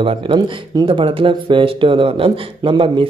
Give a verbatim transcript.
பார்த்தீங்கன்னா இந்த படத்தில் ஃபர்ஸ்ட்டு வந்து பார்த்தீங்கன்னா நம்ம மிஸ்